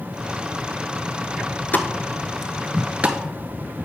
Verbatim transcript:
(no speech)